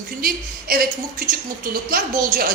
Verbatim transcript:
mümkün değil. Evet, küçük mutluluklar bolca